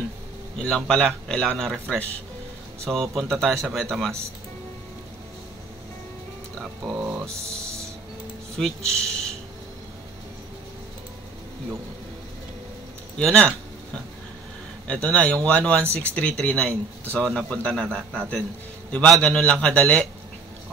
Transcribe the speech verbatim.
Yun lang pala, kailangan ng refresh. So punta tayo sa MetaMask. Tapos switch. Yung yun na. Ito na, yung one one six three three nine. So napunta na natin. Diba? Ganun lang kadali.